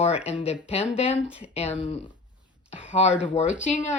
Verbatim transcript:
more independent and hardworking,